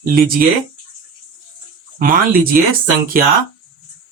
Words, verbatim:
लीजिए, मान लीजिए संख्या